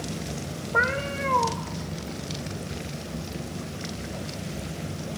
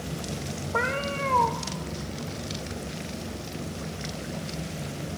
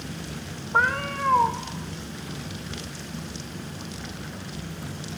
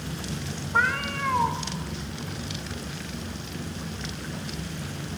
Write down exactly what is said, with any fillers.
(no speech)